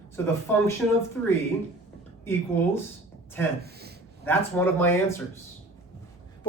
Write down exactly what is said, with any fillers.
So the function of three equals ten. That's one of my answers.